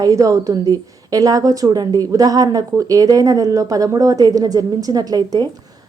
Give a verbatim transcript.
ఐదు అవుతుంది. ఎలాగో చూడండి. ఉదాహరణకు ఏదైనా నెలలో పదమూడవ తేదీన జన్మించినట్లయితే